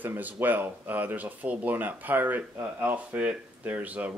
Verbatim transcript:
them as well. Uh, there's a full blown out pirate uh, outfit. There's a